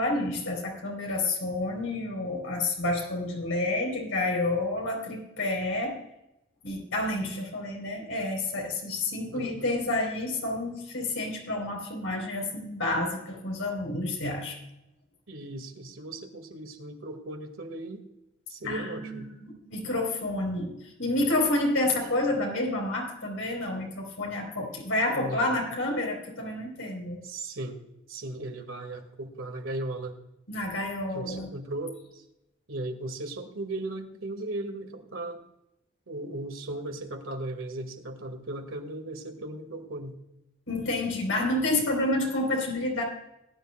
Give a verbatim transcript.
Listas, a câmera Sony, o, as bastão de L E D, gaiola, tripé e a lente, já falei, né? É, essa, esses cinco itens aí são suficientes para uma filmagem assim, básica com os alunos, você acha? Isso, e se você conseguisse um microfone também, seria ah, ótimo. Microfone. E microfone tem essa coisa da mesma marca também? Não, microfone vai acoplar na câmera, que eu também não entendo. Sim, sim, ele vai acoplar na gaiola. Na gaiola. Que você comprou. E aí você só pluga ele na câmera e ele vai captar. O, o som vai ser captado, ao invés de ser captado pela câmera, vai ser pelo microfone. Entendi, mas não tem esse problema de compatibilidade